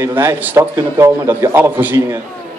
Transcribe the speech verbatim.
in een eigen stad kunnen komen, dat je alle voorzieningen